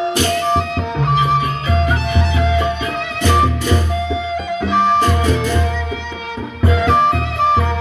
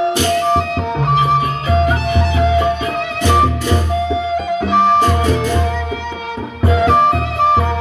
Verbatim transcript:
(no speech)